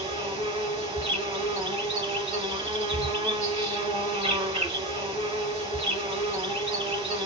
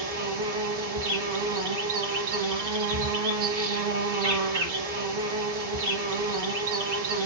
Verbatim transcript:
(no speech)